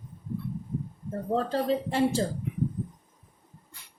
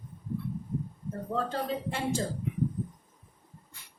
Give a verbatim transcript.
The water will enter.